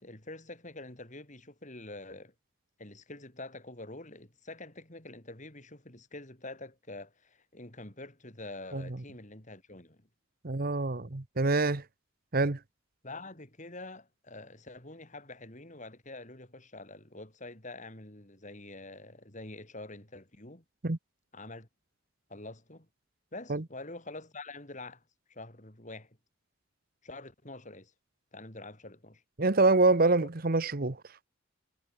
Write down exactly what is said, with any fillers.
الفيرست تكنيكال انترفيو بيشوف السكيلز بتاعتك اوفرول. السكند تكنيكال انترفيو بيشوف السكيلز بتاعتك ان كومبيرد تو ذا اه تيم اللي انت هتجوينه يعني. اه تمام. حلو. بعد كده آه، سابوني حبة حلوين، وبعد كده قالوا لي خش على الويب سايت ده اعمل زي زي اتش ار انترفيو. مم. عملت، خلصته بس، حلو. وقالوا لي خلاص تعالى امضي العقد في شهر واحد، شهر اتناشر، اسف، تعالى امضي العقد في شهر اتناشر. يعني انت معاك بقى بقالك خمس شهور.